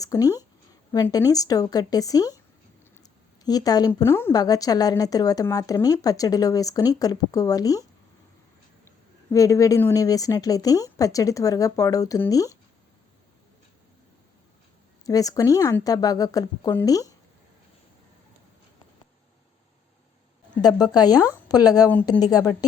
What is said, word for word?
వేసుకుని వెంటనే స్టవ్ కట్టేసి ఈ తాలింపును బాగా చల్లారిన తర్వాత మాత్రమే పచ్చడిలో వేసుకొని కలుపుకోవాలి. వేడివేడి నూనె వేసినట్లయితే పచ్చడి త్వరగా పాడవుతుంది. వేసుకొని అంతా బాగా కలుపుకోండి. దబ్బకాయ పుల్లగా ఉంటుంది కాబట్టి